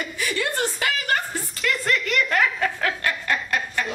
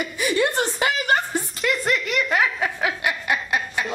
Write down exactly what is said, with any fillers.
You just say that's excuse here.